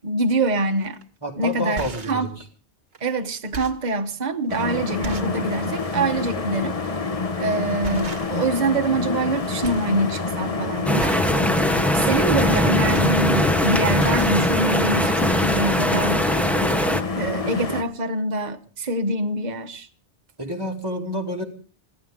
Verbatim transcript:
gidiyor yani. Ne Hatta daha kadar fazla kamp, gidecek. evet işte kamp da yapsan, bir de ailecek, yani burada gidersek ailecek giderim. Ee, o yüzden dedim acaba yurt dışına mı aynı çıksam falan diye. Senin de hani eğer eğer arkadaşların olursa çok iyi olur. Ee, Ege taraflarında sevdiğin bir yer. Ege taraflarında böyle